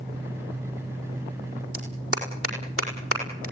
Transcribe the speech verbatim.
(no speech)